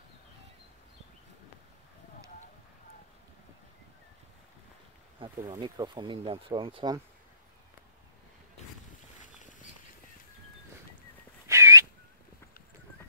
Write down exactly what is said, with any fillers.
Hát a mikrofon minden franc van.